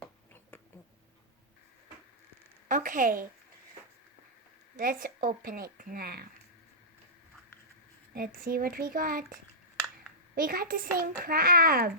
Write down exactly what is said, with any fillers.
Okay, let's open it now. Let's see what we got. We got the same crab.